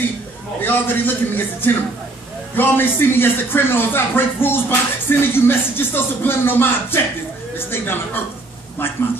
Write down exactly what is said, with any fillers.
They already look at me as a gentleman. Y'all may see me as a criminal as I break rules by sending you messages so subliminal. My objective is stay down to earth like my